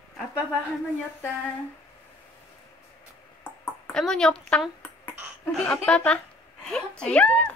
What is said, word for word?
아빠 봐, 할머니 없다. 할머니 없당. 아빠 봐. 귀여워.